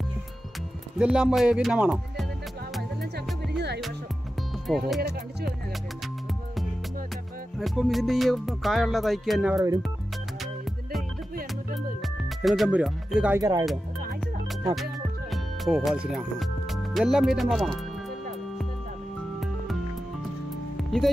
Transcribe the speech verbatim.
ഇതെല്ലാം ഭിന്നമാണോ? ഓഹോ. ഇപ്പം ഇതിൻ്റെ ഈ കായുള്ള തൈക്ക് തന്നെ അവിടെ വരും എണ്ണൂറ്റമ്പത് രൂപ. ഇത് കായ്ക്കാറായതോ? ആ. ഓഹോ, അത് ശരി. ആ. ഇതെല്ലാം വീറ്റം പ്ലാവാണോ?